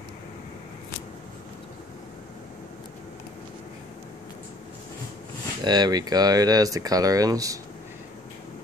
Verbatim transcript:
There we go, there's the colourings.